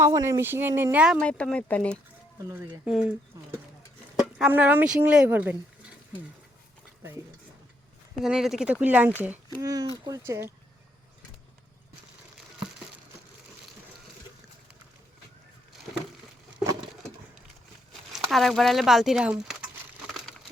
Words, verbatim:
ওখানে মিশিং এনে না মাইপা মাইপা নে অন্যদিকে হুম আপনারাও মিশিং লয়ে পড়বেন হুম তাই এখানে এটা কি তো খুলে আনছে হুম খুলছে আর একবার আলে বালতি রাখুন